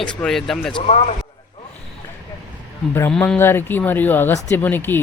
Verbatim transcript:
Explore చేద్దాం. Let's go. బ్రహ్మంగారికి మరియు అగస్త్యమునికి